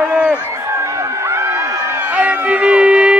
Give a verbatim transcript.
Allez, Mini!